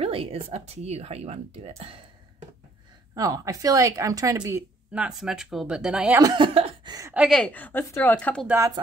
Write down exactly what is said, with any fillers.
really is up to you how you want to do it. Oh, I feel like I'm trying to be not symmetrical, but then I am. Okay, let's throw a couple dots